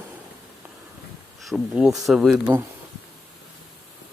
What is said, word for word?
щоб було все видно.